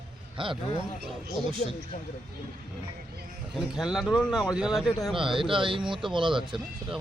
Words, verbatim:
হ্যাঁ ড্রোন অবশ্যই। এখন খেলনা ড্রোন না অরিজিনাল আছে? না এটা এই মুহূর্তে বলা যাচ্ছে না, সেটা